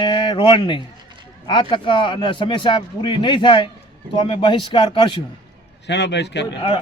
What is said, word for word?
રોડની આ તક અને સમસ્યા પૂરી નહીં થાય તો અમે બહિષ્કાર કરશું. શેનો બહિષ્કાર?